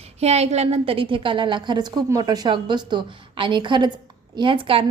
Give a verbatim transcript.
हे ऐकल्यानंतर इथे कलाला खरंच खूप मोठा शॉक बसतो आणि खरंच ह्याच कारण